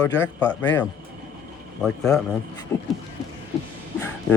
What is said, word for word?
Oh, jackpot, bam. Like that, man.